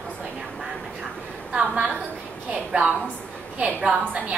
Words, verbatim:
สวยงามมากนะคะต่อมาก็คือเขตบรอนซ์เขตบรอนซ์อันนี้